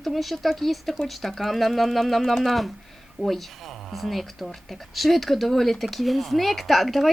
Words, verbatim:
Тому що так їсти хоч так. Ам-нам-нам-нам-нам-нам-нам. Ой, зник тортик. Швидко доволі таки він зник. Так, давай.